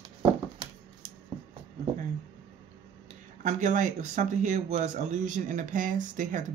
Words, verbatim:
Okay. I'm getting like if something here was illusion in the past, they have to